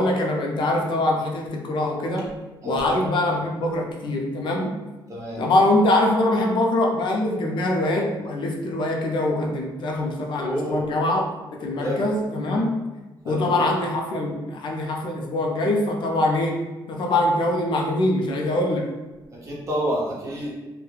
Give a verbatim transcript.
لك انا انت عارف طبعا حته القراءه وكده، وعارف بقى انا بحب اقرا كتير. تمام. تمام. طبعا انت عارف ان انا بحب اقرا، بألف جنبها روايات، والفت روايه كده وقدمتها في مسابقه على مستوى الجامعه في المركز. تمام. وطبعا عندي حفله عندي حفله الاسبوع الجاي، فطبعا ايه ده طبعا الجو المعلومين مش عايز اقول لك. اكيد طبعا اكيد.